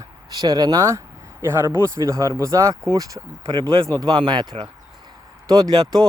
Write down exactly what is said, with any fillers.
ширина і гарбуз від гарбуза кущ приблизно два метри. То для того